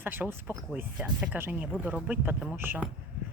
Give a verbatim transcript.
Саша, успокойся. Це каже, ні, буду робити, тому що